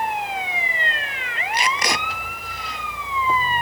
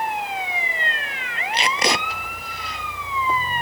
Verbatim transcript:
(no speech)